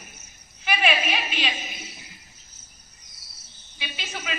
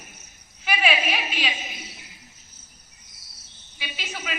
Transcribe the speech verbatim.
फिर रहती है डीएसपी, डिप्टी सुपरिटेंडेंट